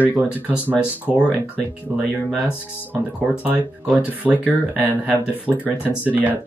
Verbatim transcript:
We're going to customize core and click layer masks on the core type. Go into Flicker and have the flicker intensity at